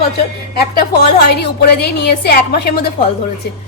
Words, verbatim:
বছর একটা ফল হয়নি, উপরে দিয়ে নিয়ে এসে এক মাসের মধ্যে ফল ধরেছে।